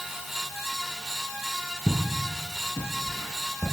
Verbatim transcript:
(no speech)